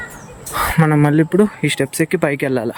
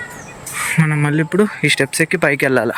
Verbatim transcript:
మనం మళ్ళీ ఇప్పుడు ఈ స్టెప్స్ ఎక్కి పైకి వెళ్ళాలి.